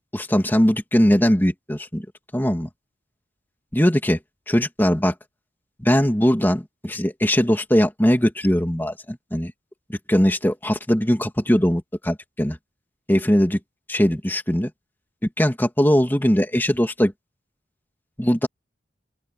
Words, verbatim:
Ustam sen bu dükkanı neden büyütmüyorsun diyorduk, tamam mı? Diyordu ki çocuklar bak, ben buradan işte eşe dosta yapmaya götürüyorum bazen. Hani dükkanı işte haftada bir gün kapatıyordu o mutlaka dükkanı. Keyfine de dük şeydi, düşkündü. Dükkan kapalı olduğu günde eşe dosta buradan